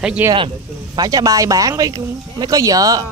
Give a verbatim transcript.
Thấy chưa? Phải cho bài bản mới mới có vợ.